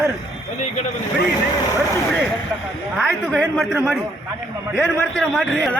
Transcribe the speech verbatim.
ಆಯ್ತು, ಏನ್ ಮಾಡ್ತೀರಾ ಮಾಡಿ, ಏನ್ ಮಾಡ್ತೀರಾ ಮಾಡ್ರಿ.